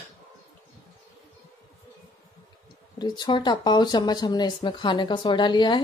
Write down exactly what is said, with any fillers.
छह छोटा पाव चम्मच हमने इसमें खाने का सोडा लिया है।